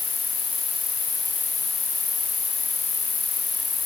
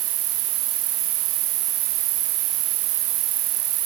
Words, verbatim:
(no speech)